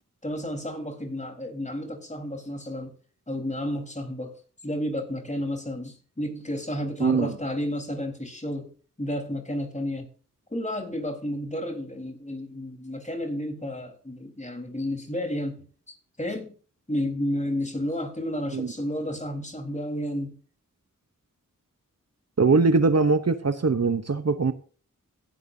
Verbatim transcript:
انت مثلا صاحبك ابن ع- ابن عمتك صاحبك مثلا، او ابن عمك صاحبك، ده بيبقى في مكانه مثلا. ليك صاحب امم. اتعرفت عليه مثلا في الشغل، ده في مكانة تانية. كل واحد بيبقى في مقدار ال- ال- المكان اللي انت، يعني بالنسبة لي يعني، فاهم؟ م- م- مش اللي هو اعتمد على شخص اللي هو ده صاحبي صاحبي أوي يعني. طب قول لي كده بقى موقف حصل من صاحبك